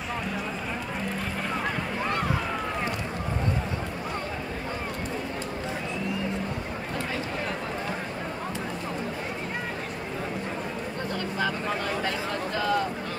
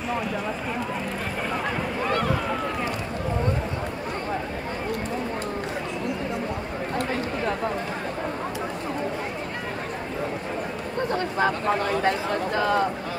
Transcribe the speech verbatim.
No, ya bastante. Gusto ko pa ako ng live ko.